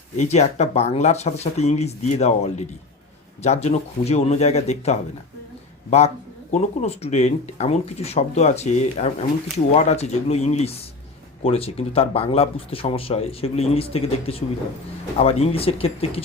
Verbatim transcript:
এই যে একটা বাংলার সাথে সাথে ইংলিশ দিয়ে দেওয়া অলরেডি, যার জন্য খুঁজে অন্য জায়গায় দেখতে হবে না। বা কোনো কোনো স্টুডেন্ট এমন কিছু শব্দ আছে, এমন কিছু ওয়ার্ড আছে যেগুলো ইংলিশ করেছে কিন্তু তার বাংলা বুঝতে সমস্যা হয়, সেগুলো ইংলিশ থেকে দেখতে সুবিধা। আবার ইংলিশের ক্ষেত্রে কিছু